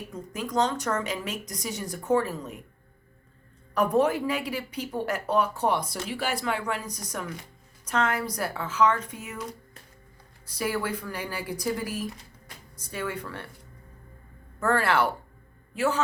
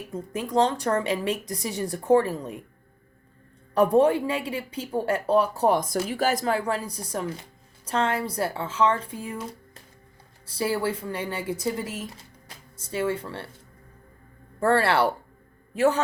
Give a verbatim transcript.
think long-term, and make decisions accordingly. Avoid negative people at all costs. So you guys might run into some times that are hard for you. Stay away from their negativity. Stay away from it. Burnout. Your heart